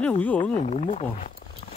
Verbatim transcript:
아니, 우유 오늘 못 먹어.